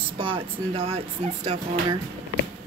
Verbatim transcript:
spots and dots and stuff on her.